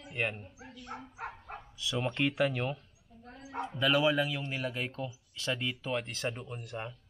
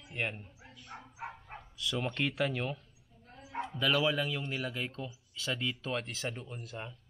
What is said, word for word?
Yan. So makita nyo, dalawa lang yung nilagay ko. Isa dito at isa doon sa